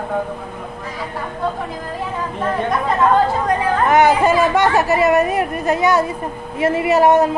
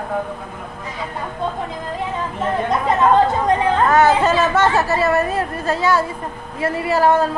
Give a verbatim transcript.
Tampoco ni me había levantado. Después a las ocho me levanté. Ah, se las vas a querer venir, dice ya, dice. Yo ni había lavado el